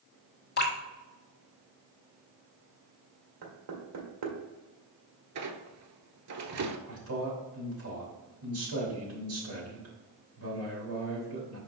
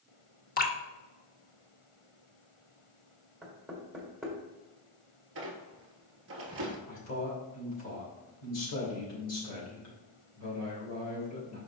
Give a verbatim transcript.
I thought and thought, and studied and studied, but I arrived at nothing.